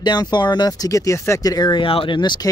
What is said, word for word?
down far enough to get the affected area out. And in this case,